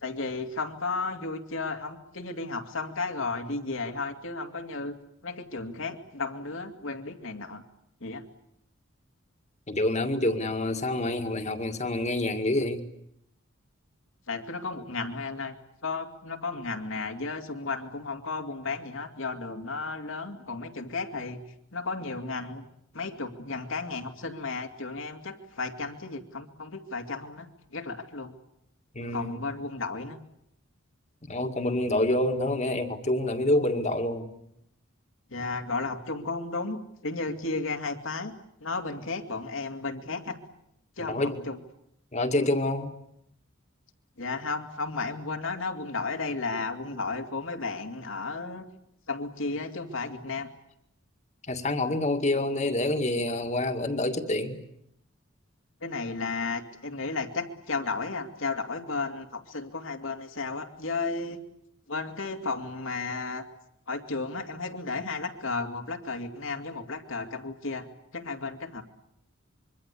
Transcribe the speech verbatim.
tại vì không có vui chơi, không kiểu như đi học xong cái rồi đi về thôi, chứ không có như mấy cái trường khác đông đứa quen biết này nọ vậy á. Trường nào trường nào mà sao mày học đại học mà sao mà nghe nhàng dữ vậy? Tại nó có một ngành thôi anh ơi, có nó có một ngành nè, với xung quanh cũng không có buôn bán gì hết, do đường nó lớn. Còn mấy trường khác thì nó có nhiều ngành, mấy chục gần cả ngàn học sinh, mà trường em chắc vài trăm chứ gì, không không biết vài trăm luôn đó, rất là ít luôn. Ừ. Còn bên quân đội nữa. Ồ, còn bên quân đội vô nó nghĩa em học chung là mấy đứa bên quân đội luôn. Dạ, gọi là học chung cũng không đúng, kiểu như chia ra hai phái, nó bên khác bọn em bên khác á, chứ không học chung. Ngồi chơi chung không? Dạ không, không mà em quên nói đó, quân đội ở đây là quân đội của mấy bạn ở Campuchia á, chứ không phải Việt Nam. À, sẵn học tiếng Campuchia không đi để có gì qua bển đỡ chết tiện. Cái này là em nghĩ là chắc trao đổi anh, trao đổi bên học sinh của hai bên hay sao á, với bên cái phòng mà ở trường á, em thấy cũng để hai lá cờ, một lá cờ Việt Nam với một lá cờ Campuchia, chắc hai bên kết hợp.